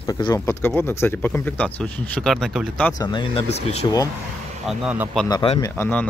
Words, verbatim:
Покажу вам подкапотную. Кстати, по комплектации. Очень шикарная комплектация. Она именно бесключевом. Она на панораме. Она на